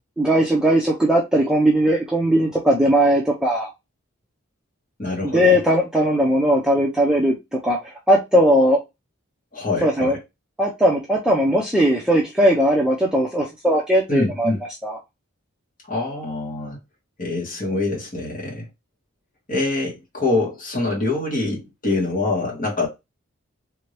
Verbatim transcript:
外食、外食だったり、コンビニで、コンビニとか出前とかなるほで、ど。た頼んだものを食べ食べるとか、あと、そうですね、はいはい。あとはもうあとはもう、もしそういう機会があれば、ちょっとおすお裾分けというのもありうんうん。ました。ああ、ええ、すごいですね。ええ、こう、その料理っていうのは、なんか